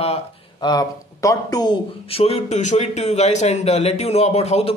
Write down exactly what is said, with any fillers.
uh, uh, taught to show you to show it to you guys and uh, let you know about how the